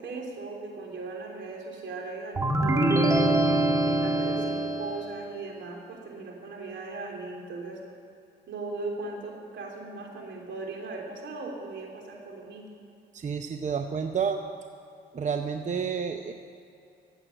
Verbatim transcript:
Eso que conllevan las redes sociales al momento de estarte diciendo cosas y demás, pues terminas con la vida de alguien. Entonces, no veo cuántos casos más también podrían haber pasado o podrían pasar por lo mismo. Sí, si te das cuenta, realmente